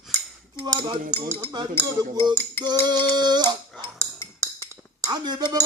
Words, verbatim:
I'm